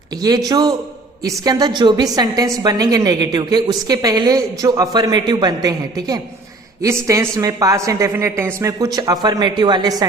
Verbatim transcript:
ये जो इसके अंदर जो भी सेंटेंस बनेंगे नेगेटिव के, उसके पहले जो अफर्मेटिव बनते हैं, ठीक है, इस टेंस में, पास्ट इंडेफिनिट टेंस में कुछ अफर्मेटिव वाले